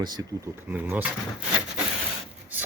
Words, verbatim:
Ось і тут от вони у нас